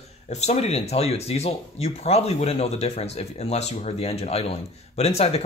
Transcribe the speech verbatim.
if somebody didn't tell you it's diesel, you probably wouldn't know the difference if, unless you heard the engine idling. But inside the car,